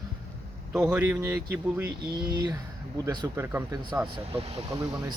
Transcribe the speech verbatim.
того рівня, які були, і буде суперкомпенсація. Тобто, коли вони